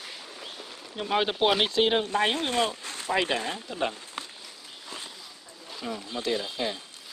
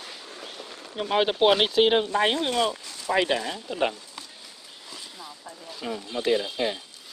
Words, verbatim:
nhưng mà tập này xí nó đáy nhưng mà bay đã tất đẳng mà tiền là